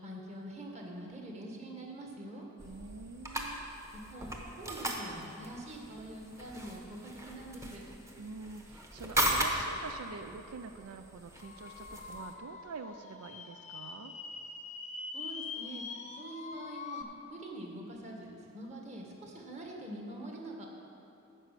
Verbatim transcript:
環境の変化に慣れる練習になりますよ。本来は新しい香りを使うのも効果的なんです。その新しい場所で動けなくなるほど緊張したときはどう対応すればいいですか？そうですね。そういう場合は無理に動かさず、その場で少し離れて見守るのが